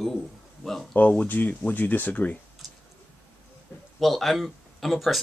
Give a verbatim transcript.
Ooh, well. Or would you would you disagree? Well, I'm I'm a person